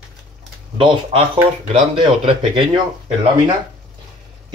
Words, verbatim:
dos ajos grandes o tres pequeños en láminas